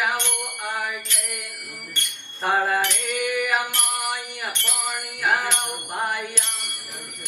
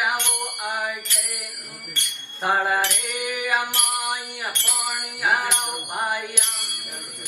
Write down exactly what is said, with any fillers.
તારા રે અમાય પાણી આવ ભાઈ